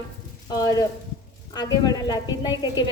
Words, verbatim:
और आगे बढ़ा लापीत नहीं कह के